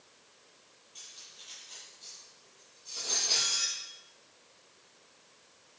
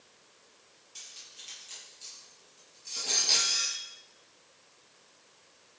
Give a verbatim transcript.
(no speech)